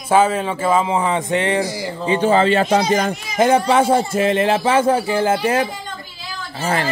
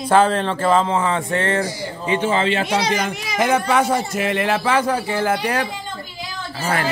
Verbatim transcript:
saben lo que vamos a hacer y todavía están tirando. Le paso a Chele, le paso a Chele, la teta.